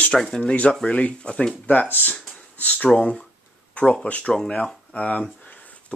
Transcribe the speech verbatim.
strengthening these up really. I think that's strong, proper strong now. Um,